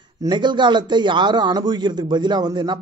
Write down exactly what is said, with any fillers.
நிகழ்காலத்தை யாரும் அனுபவிக்கிறதுக்கு பதிலாக வந்து என்ன